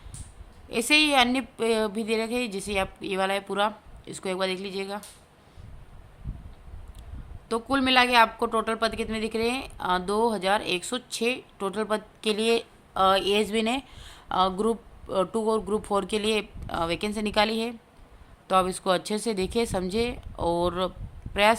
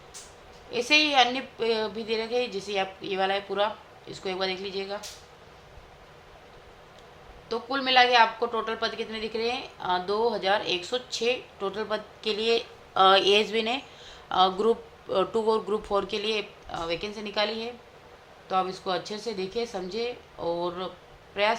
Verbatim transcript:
ऐसे ही अन्य भी दे रखे हैं, जैसे आप ये वाला है पूरा, इसको एक बार देख लीजिएगा। तो कुल मिला के आपको टोटल पद कितने दिख रहे हैं, दो हज़ार एक सौ छः टोटल पद के लिए एएसबी ने ग्रुप टू और ग्रुप फोर के लिए वैकेंसी निकाली है। तो आप इसको अच्छे से देखें, समझें और प्रयास